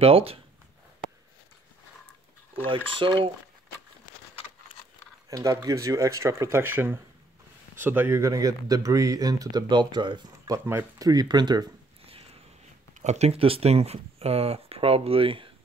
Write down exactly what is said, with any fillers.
belt, like so, and that gives you extra protection so that you're gonna get debris into the belt drive. But my three D printer, I think this thing uh, probably